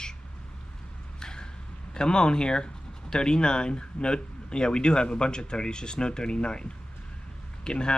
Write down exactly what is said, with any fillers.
Come on here. thirty-nine. No, yeah, we do have a bunch of thirties, just no thirty-nine. Getting half.